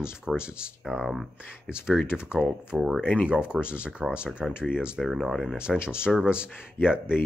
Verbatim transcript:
Of course, it's um, it's very difficult for any golf courses across our country, as they're not an essential service, yet they